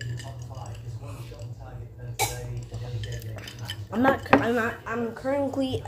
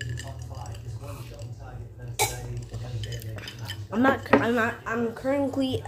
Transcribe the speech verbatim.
I'm not. I'm not. I'm currently.